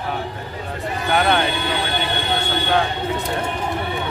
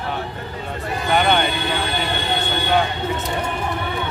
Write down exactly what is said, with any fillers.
हाँ, सारा एडिट सबका फिक्स है।